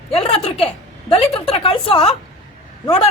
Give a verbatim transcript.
ಎಲ್ರ ಹತ್ರಕ್ಕೆ ದಲಿತರ ಹತ್ರ ಕಳ್ಸೋ ನೋಡ